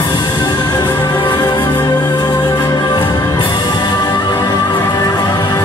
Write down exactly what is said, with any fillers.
(no speech)